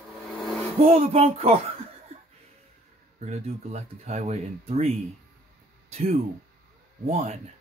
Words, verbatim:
Whoa, the bump car! We're gonna do Galactic Highway in three, two, one.